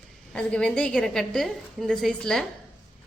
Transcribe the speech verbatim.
அதுக்கு வெந்தயக்கீரை கட்டு இந்த சைஸில்